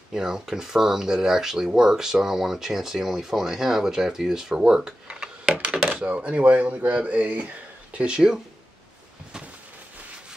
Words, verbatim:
you know, confirm that it actually works, so I don't want to chance the only phone I have, which I have to use for work. So anyway, let me grab a tissue.